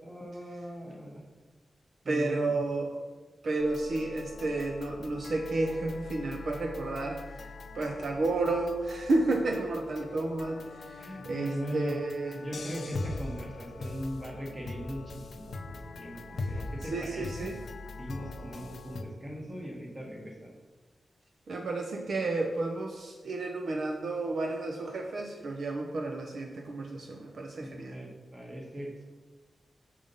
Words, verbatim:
Mm, Pero, pero sí, este, no, no sé qué jefe final puedes recordar. Pues está Goro, en Mortal Kombat. Este. Yo creo que esta conversación va a requerir muchísimo tiempo. ¿Qué te sí, parece? Sí, sí. Y nos tomamos un descanso y ahorita regresamos. Me parece que podemos ir enumerando varios de esos jefes y los llevamos para la siguiente conversación. Me parece genial. Me parece